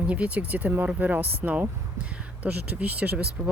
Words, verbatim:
nie wiecie, gdzie te morwy rosną, to rzeczywiście, żeby spróbować